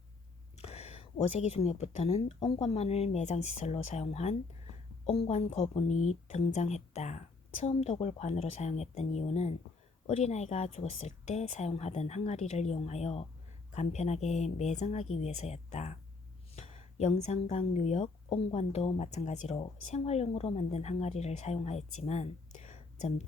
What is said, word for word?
오세기 중엽부터는 옹관만을 매장시설로 사용한 옹관거분이 등장했다. 처음 독을 관으로 사용했던 이유는 어린아이가 죽었을 때 사용하던 항아리를 이용하여 간편하게 매장하기 위해서였다. 영산강 유역 옹관도 마찬가지로 생활용으로 만든 항아리를 사용하였지만 점차